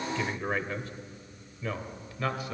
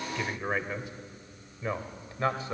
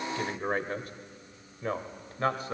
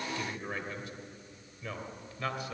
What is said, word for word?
giving the right note? No, not so.